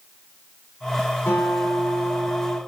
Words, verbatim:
(no speech)